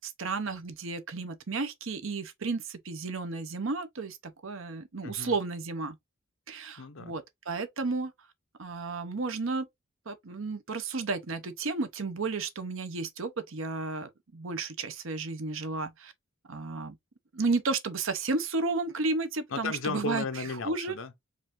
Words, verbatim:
в странах, где климат мягкий и, в принципе, зеленая зима, то есть такое, ну, Мгм. условно зима. Ну да. Вот, поэтому, а, можно по м, порассуждать на эту тему, тем более, что у меня есть опыт. Я большую часть своей жизни жила, а, ну, не то чтобы совсем в суровом климате, Но потому там, где что он был, бывает наверно, и менялся, хуже. да?